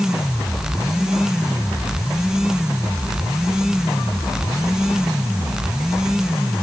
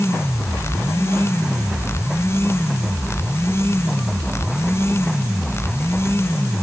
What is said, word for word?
(no speech)